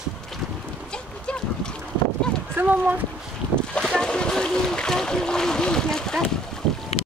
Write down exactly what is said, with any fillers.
すもも、久しぶり、久しぶり、元気やった。